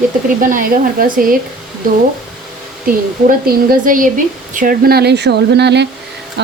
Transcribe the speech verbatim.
ये तकरीबन आएगा हमारे पास एक दो तीन, पूरा तीन गज़ है। ये भी शर्ट बना लें, शॉल बना लें।